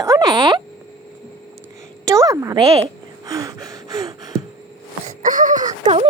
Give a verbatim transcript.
O ne? Doğru ama be. Cậu